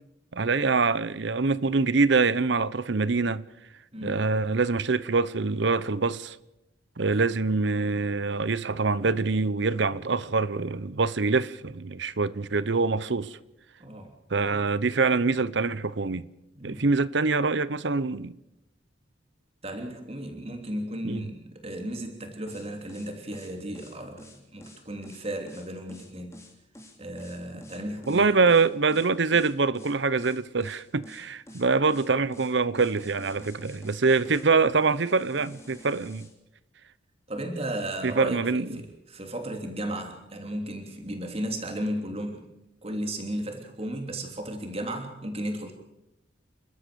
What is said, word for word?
عليا يا اما في مدن جديده يا اما على اطراف المدينه. مم. آه، لازم اشترك في الوقت في الوقت في الباص. آه، لازم آه، يصحى طبعا بدري ويرجع متاخر، الباص بيلف مش مش بيوديه هو مخصوص. اه. فدي فعلا ميزه للتعليم الحكومي. في ميزات تانية رايك مثلا؟ التعليم الحكومي ممكن يكون مم. آه، ميزة التكلفة اللي أنا كلمتك فيها هي دي، آه، ممكن تكون الفارق ما بينهم الاتنين. آه، التعليم والله الحكومي. بقى, بقى دلوقتي زادت برضه، كل حاجه زادت ف بقى برضه التعليم الحكومي بقى مكلف يعني على فكره يعني. بس في فرق طبعا، في فرق يعني في فرق طب أنت في فرق ما رأيك في بين. في في فترة الجامعة، يعني ممكن في- بيبقى في ناس تعليمهم كلهم كل السنين اللي فاتت حكومي، بس في فترة الجامعة ممكن يدخل